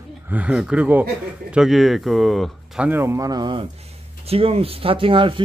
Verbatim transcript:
그리고 저기 그 자네 엄마는 지금 스타팅 할 수